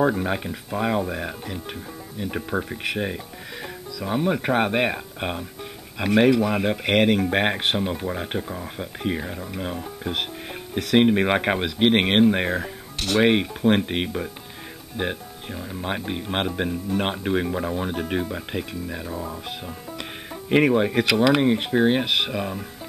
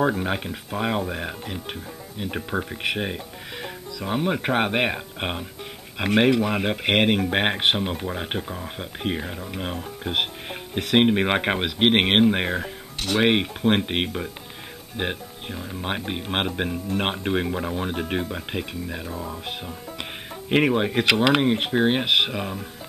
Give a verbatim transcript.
and I can file that into into perfect shape. So I'm going to try that. Um, I may wind up adding back some of what I took off up here. I don't know, because it seemed to me like I was getting in there way plenty, but that, you know, it might be might have been not doing what I wanted to do by taking that off. So anyway, it's a learning experience. Um,